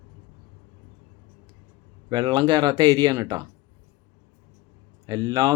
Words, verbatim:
വെള്ളം കയറാത്ത ഏരിയ ആണ് കേട്ടോ. എല്ലാ